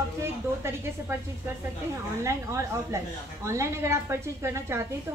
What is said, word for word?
आपसे दो तरीके से परचेज कर सकते हैं, ऑनलाइन और ऑफलाइन। ऑनलाइन अगर आप परचेज करना चाहते हैं तो